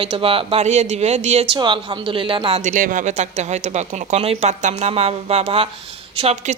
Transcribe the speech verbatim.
হয়তোবা বাড়িয়ে দিবে, দিয়েছো আলহামদুলিল্লাহ, না দিলে এভাবে থাকতে হয়তোবা কোনো কোনোই পারতাম না। মা বাবা সব কিছু